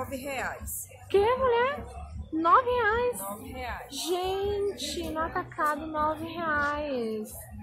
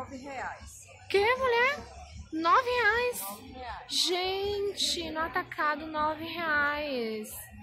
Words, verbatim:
Nove reais. Que, mulher? Nove reais? Nove reais. Gente, no atacado, nove reais.